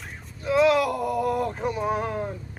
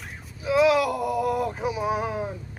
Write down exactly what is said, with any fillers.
Oh, come on.